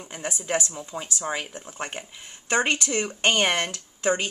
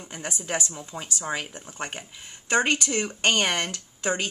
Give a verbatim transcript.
and that's a decimal point, sorry, it doesn't look like it, thirty-two and thirty-three.